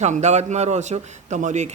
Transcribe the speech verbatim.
અમદાવાદમાં રહો છો, તમારું એક